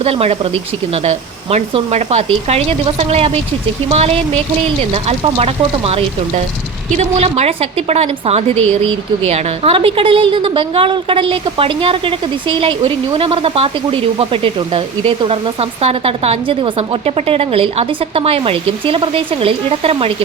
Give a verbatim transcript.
കൂടുതൽ മഴ പ്രതീക്ഷിക്കുന്നത്. മൺസൂൺ മഴപ്പാത്തി കഴിഞ്ഞ ദിവസങ്ങളെ അപേക്ഷിച്ച് ഹിമാലയൻ മേഖലയിൽ നിന്ന് അല്പം വടക്കോട്ട് മാറിയിട്ടുണ്ട്. ഇതുമൂലം മഴ ശക്തിപ്പെടാനും സാധ്യതയേറിയിരിക്കുകയാണ്. അറബിക്കടലിൽ നിന്ന് ബംഗാൾ ഉൾക്കടലിലേക്ക് പടിഞ്ഞാറ് കിഴക്ക് ദിശയിലായി ഒരു ന്യൂനമർദ്ദ പാത്തി കൂടി രൂപപ്പെട്ടിട്ടുണ്ട്. ഇതേ തുടർന്ന് സംസ്ഥാനത്ത് അടുത്ത അഞ്ച് ദിവസം ഒറ്റപ്പെട്ടയിടങ്ങളിൽ അതിശക്തമായ മഴയ്ക്കും ചില പ്രദേശങ്ങളിൽ ഇടത്തരം മഴയ്ക്കും